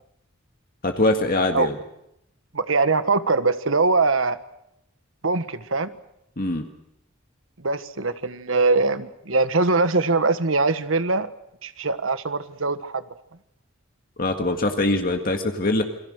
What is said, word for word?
هتوافق يا عادي يعني؟ او يعني هفكر، بس اللي هو ممكن، فاهم؟ امم. بس لكن آه، يعني مش هزنق نفسي عشان ابقى اسمي عايش في فيلا، مش في شقه عشان برضه تزود حبه، فاهم؟ اه، تبقى مش عارف تعيش بقى، انت عايز في فيلا.